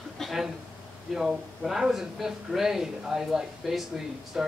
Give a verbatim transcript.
And, you know, when I was in fifth grade, I like basically started